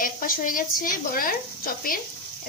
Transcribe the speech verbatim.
এক পাশ হয়ে গেছে বড়ার চপের।